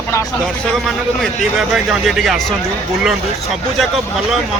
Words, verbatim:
दर्शक मानक मुझे चाहूँगी आसतु बुलूँ सबूक भल